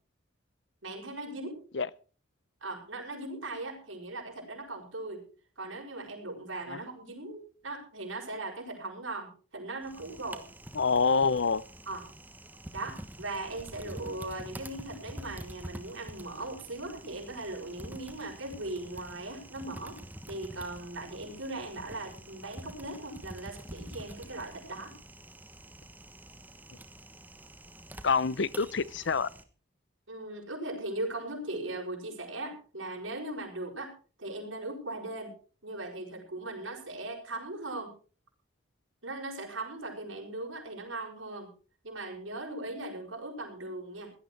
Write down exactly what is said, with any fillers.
Bạn thấy nó dính. Dạ. Ờ, nó nó dính tay á thì nghĩa là cái thịt đó nó còn tươi. Còn nếu như mà em đụng vào mà nó không dính nó thì nó sẽ là cái thịt không ngon, thịt nó nó cũ rồi. Ồ. Ờ. Đó, và em sẽ lựa những cái miếng thịt nếu mà nhà mình muốn ăn mỡ một xíu thì em có thể lựa những miếng mà cái viền ngoài á nó mỡ. Thì còn lại thì em cứ ra em bảo là bán cốt lết thôi là người ta sẽ chỉ cho em cái, cái loại thịt đó. Còn việc ướp thịt sao ạ? Ừ, ướp thịt thì như công thức chị vừa chia sẻ là nếu như mà được á thì em nên ướp qua đêm, như vậy thì thịt của mình nó sẽ thấm hơn, nó nó sẽ thấm và khi mà em nướng á thì nó ngon hơn. Nhưng mà nhớ lưu ý là đừng có ướp bằng đường nha,